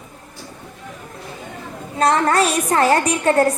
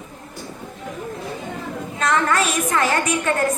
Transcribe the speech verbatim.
நான் தான் ஏசாயா தீர்க்கதரிசி.